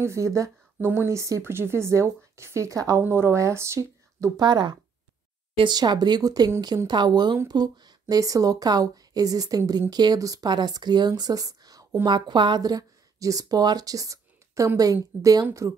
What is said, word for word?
vida no município de Viseu, que fica ao noroeste do Pará. Este abrigo tem um quintal amplo. Nesse local existem brinquedos para as crianças, uma quadra de esportes. Também dentro